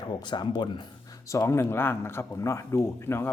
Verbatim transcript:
หกสามบนสองหนึ่งล่างนะครับผมเนาะดูพี่น้องครับ